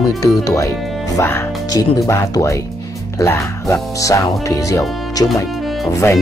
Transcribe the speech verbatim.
mươi tư tuổi và chín mươi ba tuổi là gặp sao thủy diệu chiếu mệnh về